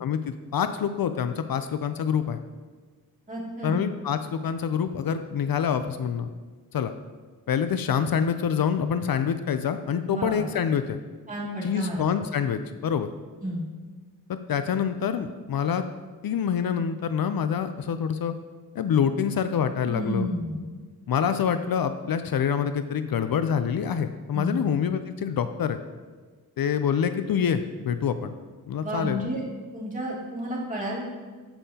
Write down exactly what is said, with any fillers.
आम्ही ती पाच लोकं होते. आमचा पाच लोकांचा ग्रुप आहे. तर अच्छा. आम्ही पाच लोकांचा ग्रुप अगर निघाला ऑफिसमधनं, चला. पहिले ते श्याम सँडविचवर जाऊन आपण सँडविच खायचा आणि तो पण एक वॉव! सँडविच आहे. छान चीज पडतं. हां. कॉर्न सँडविच बरोबर. हं. तर त्याच्यानंतर मला तीन महिन्यानंतर ना माझा असं थोडंसं काय ब्लोटिंगसारखं वाटायला हं, लागलं. हं. मला असं वाटलं आपल्या शरीरामध्ये काहीतरी गडबड झालेली आहे. तर माझे ना हं. होमिओपॅथिकचे एक डॉक्टर आहे. ते बोलले, की "तू ये, भेटू आपण." म्हणलं, बरं "चालेल." म्हणजे तुमच्या तुम्हाला कळालं